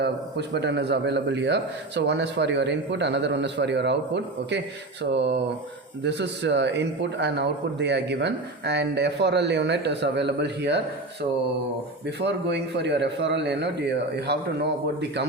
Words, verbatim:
uh, push button is available here. So one is for your input, another one is for your output. Okay, so this is uh, input and output they are given, and F R L unit is available here. So before going for your F R L unit, you, you have to know about the